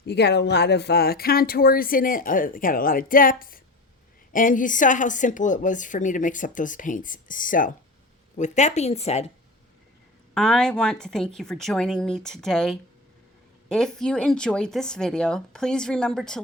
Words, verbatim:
You got a lot of uh, contours in it, uh, got a lot of depth. And you saw how simple it was for me to mix up those paints. So, with that being said, I want to thank you for joining me today. If you enjoyed this video, please remember to